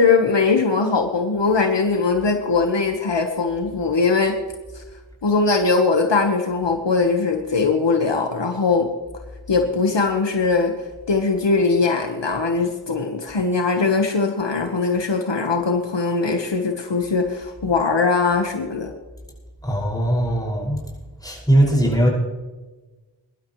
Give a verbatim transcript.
实没什么好丰富，我感觉你们在国内才丰富，因为我总感觉我的大学生活过得就是贼无聊，然后也不像是电视剧里演的啊，就总参加这个社团，然后那个社团，然后跟朋友没事就出去玩啊什么的。哦，因为自己没有